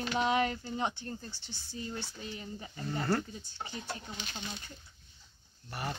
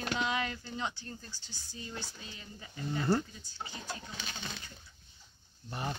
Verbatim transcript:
in life and not taking things too seriously, and, and mm-hmm. that took the key takeaway from my trip. But